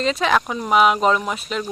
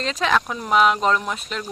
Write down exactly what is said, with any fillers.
গেছে। এখন মা গরম মশলার